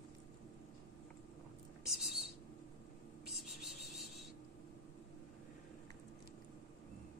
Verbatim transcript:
(no speech)